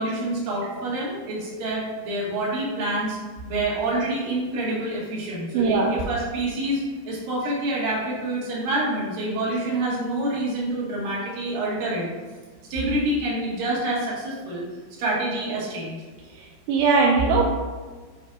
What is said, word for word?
solution stopped for them. Instead, their body plans were already incredibly efficient. So, i- if a species is perfectly adapted to its environment, so evolution has no reason to dramatically alter it. Stability can be just as successful strategy as change. Yeah, and you know.